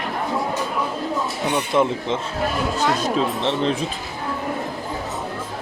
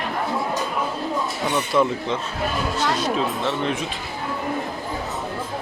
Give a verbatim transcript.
Anahtarlıklar, çeşitli ürünler mevcut.